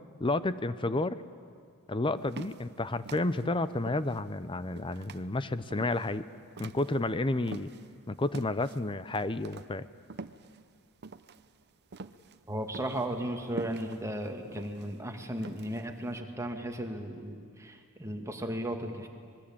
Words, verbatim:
لقطة انفجار. اللقطة دي انت حرفيا مش هتعرف تميزها عن عن عن المشهد السينمائي الحقيقي من كتر ما الانمي من كتر ما الرسم حقيقي وواقعي. هو بصراحة اه ديمون سلاير يعني ده كان من أحسن الأنميات اللي أنا شفتها من حيث ال- البصريات اللي فيه.